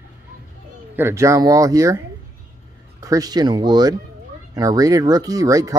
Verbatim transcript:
Got a John Wall here, Christian Wood, and our rated rookie, right